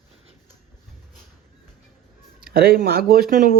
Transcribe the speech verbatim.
అరే మా గోష్ను నువ్వు